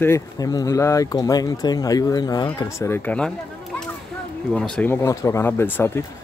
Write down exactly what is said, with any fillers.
Denme un like, comenten, ayuden a crecer el canal. Y bueno, seguimos con nuestro canal versátil.